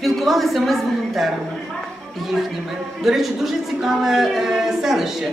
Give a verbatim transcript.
Спілкувалися ми з волонтерами їхніми. До речі, дуже цікаве е, селище.